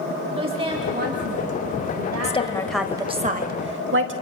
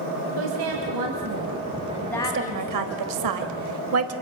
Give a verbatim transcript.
Stefan Arkadievich sighed, wiped